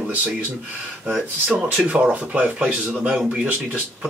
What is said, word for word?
this season. Uh, it's still not too far off the play of places at the moment, but you just need to put